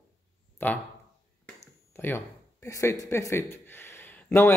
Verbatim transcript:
tá? Tá aí, ó. Perfeito, perfeito. Não é